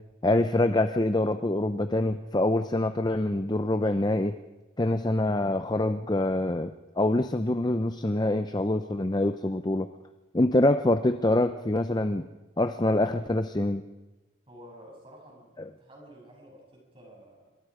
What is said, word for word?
عرف يرجع الفريق دوري أبطال أوروبا تاني. في أول سنة طلع من دور ربع النهائي، تاني سنة خرج آه، أو لسه في دور نص النهائي، إن شاء الله يوصل للنهائي ويكسب بطولة. أنت رأيك في أرتيتا؟ رأيك في مثلا أرسنال آخر ثلاث سنين؟ هو الصراحة من تحول اللي عمله أرتيتا